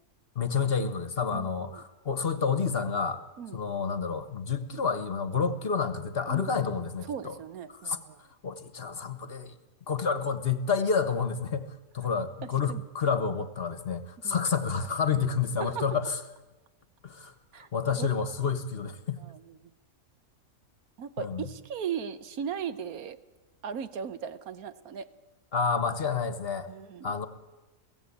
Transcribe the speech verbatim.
めちゃめちゃいいことです。多分あの、おそういったおじいさんが、そうん、の、なんだろう、じゅっキロはいいもの、ご、ろっキロなんか絶対歩かないうん。と思うんですね、きっそうですよと。ね。うんうん。おじいちゃん散歩でごキロ歩こう絶対嫌だと思うんですね。ところが、ゴル確かに。フクラブを持ったらですね、うん。サクサク歩いていくんですよ、あの人が。私よりもすごいスピードで。うん。なんか意うん。識しないで歩いちゃうみたいな感じなんですかね。ああ、間違いないですね。うん。あの、